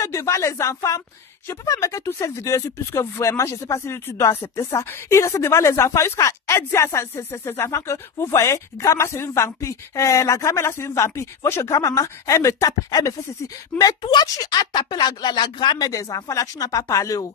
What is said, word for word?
devant les enfants. Je peux pas mettre toute cette vidéo dessus puisque vraiment, je sais pas si tu dois accepter ça. Il reste devant les enfants jusqu'à elle dit à sa, ses, ses, ses enfants que vous voyez, grand-maman c'est une vampire. Euh, la grand-mère là c'est une vampire. Votre grand-maman, elle me tape, elle me fait ceci. Mais toi, tu as tapé la, la, la grand-mère des enfants là, tu n'as pas parlé. Oh.